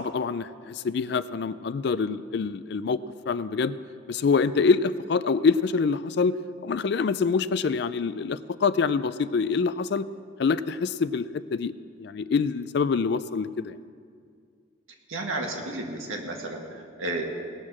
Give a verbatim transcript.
طبعًا نحس بيها، فأنا مقدّر ال ال الموقف فعلًا بجد، بس هو أنت إيه الإخفاقات أو إيه الفشل اللي حصل أو ما خلّينا ما نسمّوش فشل يعني ال الإخفاقات يعني البسيطة دي، إيه اللي حصل خلّاك تحس بالحتّة دي؟ يعني إيه السبب اللي وصّل لكده يعني؟ يعني على سبيل المثال مثلًا آآ